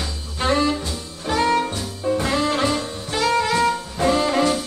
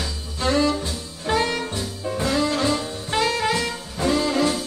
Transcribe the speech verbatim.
(no speech)